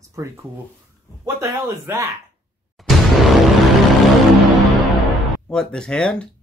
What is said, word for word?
It's pretty cool. What the hell is that? What, this hand?